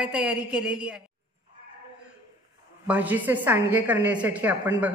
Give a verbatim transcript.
तयारी केलेली आहे. भाजीचे सांडगे करण्यासाठी आपण बघा